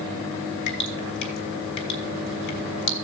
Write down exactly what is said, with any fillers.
(no speech)